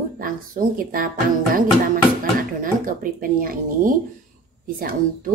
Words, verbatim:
langsung kita panggang, kita masukkan adonan ke prepannya ini. Bisa untuk